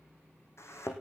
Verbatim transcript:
(no speech)